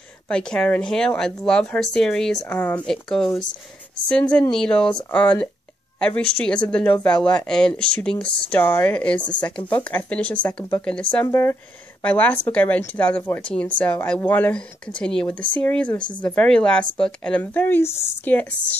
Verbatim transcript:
by Karen Hale. I love her series. Um, it goes Sins and Needles, On Every Street is in the novella, and Shooting Star is the second book. I finished the second book in December. My last book I read in two thousand fourteen, so I want to continue with the series. This is the very last book, and I'm very scared,